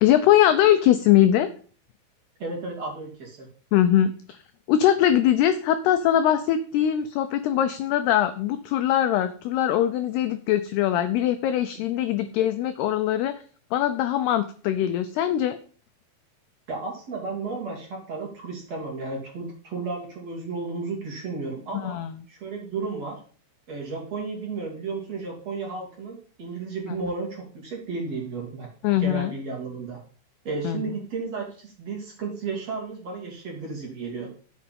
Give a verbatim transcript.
Japonya ada ülkesi miydi? Evet, evet, ada ülkesi. Hı hı. Uçakla gideceğiz. Hatta sana bahsettiğim sohbetin başında da bu turlar var. Turlar organize edip götürüyorlar. Bir rehber eşliğinde gidip gezmek oraları bana daha mantıklı geliyor. Sence? Ya aslında ben normal şartlarda tur istemem. Yani tur, turlarla çok özgür olduğumuzu düşünmüyorum. Ama Hmm. şöyle bir durum var. E, Japonya'yı bilmiyorum. Biliyor musun? Japonya halkının İngilizce Hı bilme hı. oranı çok yüksek değil diye biliyorum ben. Hı Genel hı. bilgi anlamında. E, Hı şimdi hı. gittiğimizde açıkçası dil sıkıntısı yaşar mıyız? Bana yaşayabiliriz gibi geliyor.